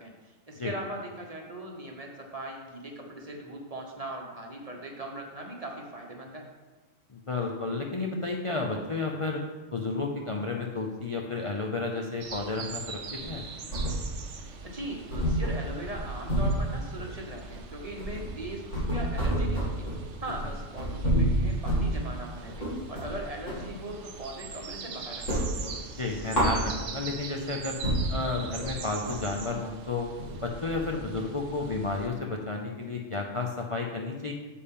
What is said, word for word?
इसके जी। अलावा देखा जाए तो नियमित सफाई, गीले कपड़े से धूल पहुंचना और भारी पर्दे कम रखना भी काफी फायदेमंद है। बिल्कुल, लेकिन ये बताइए क्या बच्चों या फिर बुजुर्गों के कमरे में तुलसी या फिर एलोवेरा जैसे पौधे रखना सुरक्षित है? जी, तुलसी और एलोवेरा आमतौर पर ना सुरक्षित रहते हैं क्योंकि इनमें तेज खुशबू या एलर्जी नहीं होती। हाँ, बस पौधों की मिट्टी में पानी जमा ना होने दें और अगर एलर्जी हो तो पौधे कमरे से बाहर रखें। ठीक, मैं ध्यान रखूँगा। लेकिन जैसे अगर अ, घर में पालतू जानवर हों, तो बच्चों या फिर बुजुर्गों को बीमारियों से बचाने के लिए क्या खास सफाई करनी चाहिए?